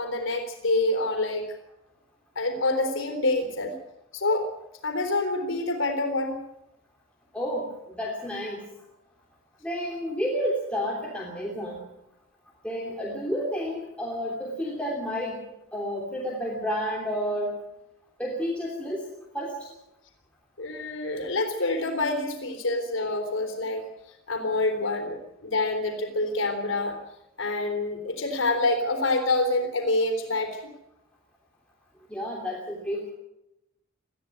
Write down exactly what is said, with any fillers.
on the next day or like and on the same day itself. So Amazon would be the better one. Oh, that's nice. Then we will start with Amazon. Then, uh, do you think uh, to filter my uh, filter by brand or by features list first? Mm, let's filter by these features uh, first, like AMOLED one, then the triple camera, and it should have like a five thousand mAh battery. Yeah, that's a great.